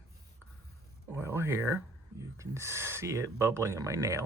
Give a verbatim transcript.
Well, here you can see it bubbling in my nail.